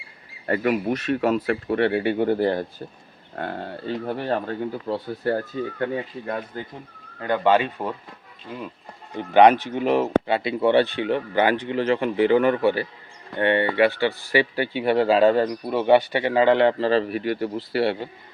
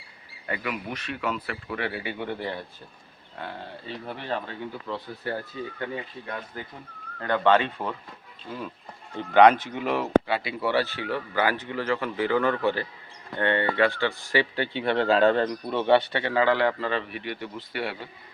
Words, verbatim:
একদম bushy concept করে ready করে দেওয়া হচ্ছে। এইভাবেই আমরা কিন্তু প্রসেসে আছি। এখানে একটি গাছ দেখুন, এটা বাড়ি ফোর। হুম এই ব্রাঞ্চগুলো কাটিং করা ছিল, ব্রাঞ্চগুলো যখন বেরোনোর পরে গাছটার শেপটা কীভাবে দাঁড়াবে, আমি পুরো গাছটাকে নাড়ালে আপনারা ভিডিওতে বুঝতে পারবেন।